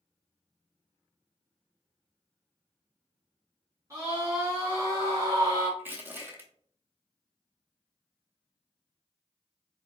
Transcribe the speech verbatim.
(no speech)